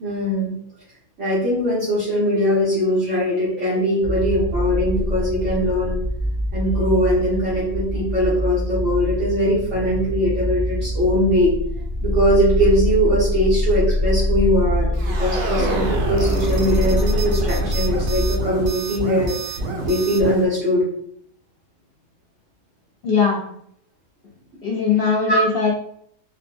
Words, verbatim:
Hmm. I think when social media is used right, it can be equally empowering because we can learn and grow and then connect with people across the world. It is very fun and creative in its own way because it gives you a stage to express who you are. Because for some people, social media isn't a distraction, it's like a community where they feel understood. Yeah, nowadays I